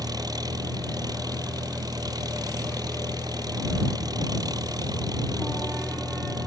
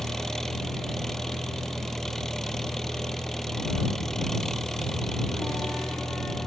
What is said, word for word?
(no speech)